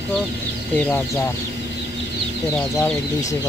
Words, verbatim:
तेरह हजार तेरह हजार एक दुई सय